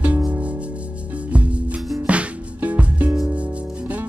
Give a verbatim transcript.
(no speech)